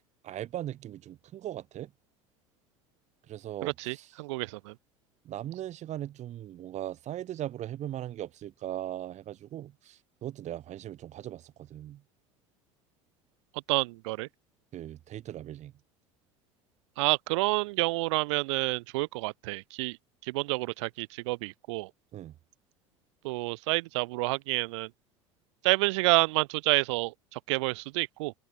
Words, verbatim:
알바 느낌이 좀 큰 것 같아. 그래서 그렇지. 한국에서는. 남는 시간에 좀 뭔가 사이드 잡으로 해볼 만한 게 없을까 해가지고 그것도 내가 관심을 좀 가져봤었거든. 어떤 거를? 그 데이터 라벨링. 아, 그런 경우라면은 좋을 것 같아. 기, 기본적으로 자기 직업이 있고, 응, 또 사이드 잡으로 하기에는 짧은 시간만 투자해서 적게 벌 수도 있고,